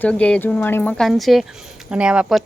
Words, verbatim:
જગ્યાએ જૂનવાણી મકાન છે અને આવા